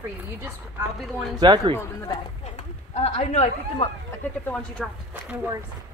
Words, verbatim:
For you, you just, I'll be the one in Zachary. In the bag. Uh, I know, I picked him up. I picked up the ones you dropped. No worries.